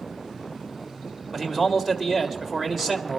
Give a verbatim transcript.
But he was almost at the edge before any sentinel